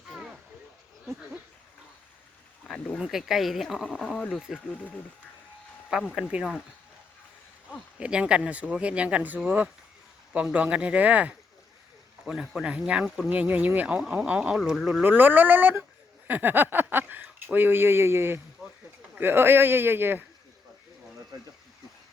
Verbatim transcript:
มาดูมันใกล้ๆนี่อ๋อดูสิดูดูดูปั๊มกันพี่น้องเฮ็ดยังกันนะสูเฮ็ดยังกันสูปองดองกันเด้อคนน่ะคนน่ะยางคนเงี้ยเงี้ยเงี้ยเอาเอาเอาเอาหล่นหล่นหล่นหล่นหล่นหล่นโอ้ยโอ้ยโอ้ยโอ้ยเอ้ยโอ้ยโอ้ยโอ้ย